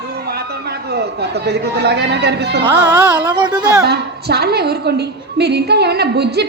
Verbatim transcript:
అలాగే ఊరుకోండి. మీరు ఇంకా ఏమన్నా బుజ్జి